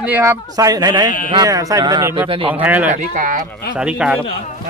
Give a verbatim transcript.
นี่ครับไส้ไหนไหนเนี่ยไส้เป็นสนิมของแท้เลยสาลิกาสาลิกา